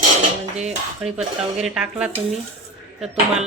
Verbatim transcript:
म्हणजे कढीपत्ता वगैरे टाकला तुम्ही तर तुम्हाला